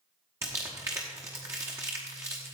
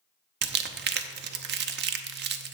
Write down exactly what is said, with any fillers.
(no speech)